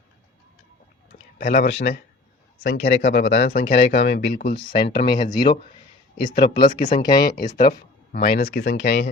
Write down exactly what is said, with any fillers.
पहला प्रश्न है संख्या रेखा पर बताना। संख्या रेखा में बिल्कुल सेंटर में है जीरो, इस तरफ प्लस की संख्याएं हैं, इस तरफ माइनस की संख्याएं हैं।